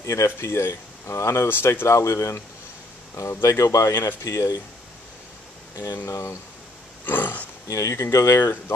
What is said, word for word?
N F P A. Uh, I know the state that I live in, uh, they go by N F P A, and um, you know, you can go there.